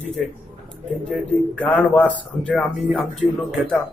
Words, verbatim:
तेंचे ती घाण वास आमचे आमी आमचे लोक घेता